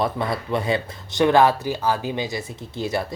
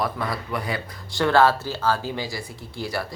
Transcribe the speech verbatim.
बहुत महत्व है। शिवरात्रि आदि में जैसे कि किए जाते